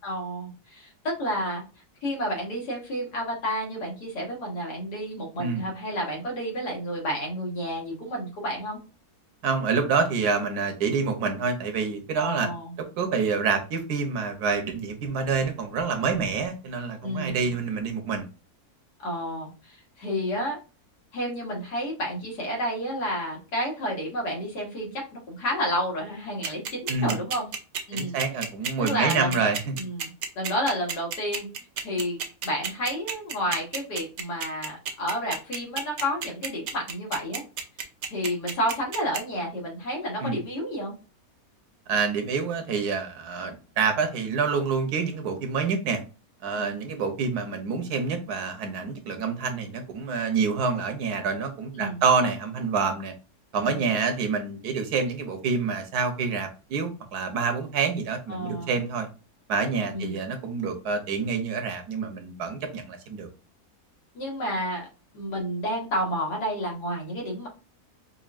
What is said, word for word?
Ồ, tức là khi mà bạn đi xem phim Avatar như bạn chia sẻ với mình là bạn đi một mình Ừm. hả? Hay là bạn có đi với lại người bạn, người nhà gì của mình của bạn hông? Hông, tại lúc đó thì, à, mình, à, chỉ đi một mình thôi, tại vì cái đó là Ồ. lúc trước thì rạp chiếu phim mà về định diện phim ba D nó còn rất là mới mẻ á, cho nên là không có ai Ừm. đi nên mình đi một mình. Ờ, thì á, theo như mình thấy bạn chia sẻ ở đây á là cái thời điểm mà bạn đi xem phim chắc nó cũng khá là lâu rồi ha, hai ngàn lẻ chín rồi, Ừm, đúng hông? chính Ừm, xác rồi, cũng tức mười mấy là năm lần rồi. ừm, lần đó là lần đầu tiên, thì bạn thấy á, ngoài cái việc mà ở rạp phim á, nó có những cái điểm mạnh như vậy á, thì mình so sánh với lại ở nhà thì mình thấy là nó có điểm Ừm. yếu gì hông? À, điểm yếu á thì, ờ, rạp á thì nó luôn luôn chiếu những cái bộ phim mới nhất nè, ờ, những cái bộ phim mà mình muốn xem nhất và hình ảnh, chất lượng âm thanh thì nó cũng, ơ, nhiều hơn là ở nhà, rồi nó cũng rạp Ừm. to nè, âm thanh vòm nè. Còn ở Ừm. nhà á thì mình chỉ được xem những cái bộ phim mà sau khi rạp chiếu hoặc là ba bốn tháng gì đó thì mình mới được Ờ. xem thôi. Và ở nhà thì, Ừm. à, nó cũng được, ờ, tiện nghi như ở rạp nhưng mà mình vẫn chấp nhận là xem được. Nhưng mà mình đang tò mò ở đây là ngoài những cái điểm m